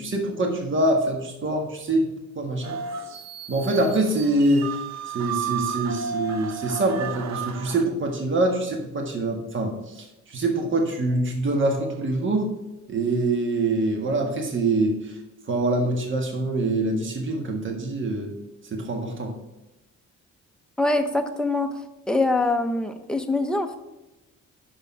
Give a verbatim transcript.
tu sais pourquoi tu vas faire du sport, tu sais pourquoi machin. Mais en fait, après, c'est c'est c'est- c'est- c'est- c'est simple, en fait, parce que tu sais pourquoi tu y vas, tu sais pourquoi tu vas, enfin, tu sais pourquoi tu, tu te donnes à fond tous les jours. Et voilà, après, c'est, faut avoir la motivation et la discipline, comme tu as dit, euh, c'est trop important. Ouais, exactement. Et, euh, et je me dis, en